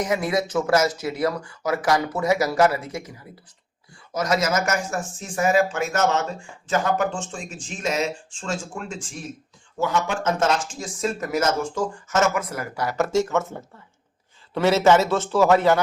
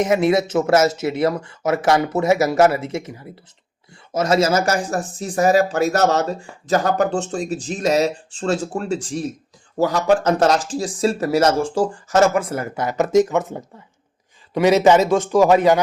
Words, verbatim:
है नीरज चोपड़ा स्टेडियम और कानपुर है गंगा नदी के किनारे दोस्तों। और हरियाणा का सी शहर है फरीदाबाद, जहां पर दोस्तों एक झील है सूरजकुंड झील, वहां पर अंतर्राष्ट्रीय शिल्प मेला दोस्तों हर वर्ष लगता है, प्रत्येक वर्ष लगता है। तो मेरे प्यारे दोस्तों हरियाणा